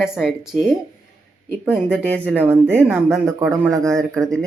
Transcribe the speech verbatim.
ஆயிடுச்சு. இப்போ இந்த டேஜில் வந்து நம்ம அந்த குடமிளகா இருக்கிறதுல